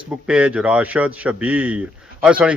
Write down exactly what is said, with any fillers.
Facebook page Rashad Shabir. Oh, sorry.